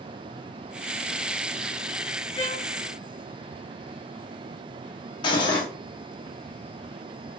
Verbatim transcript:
(no speech)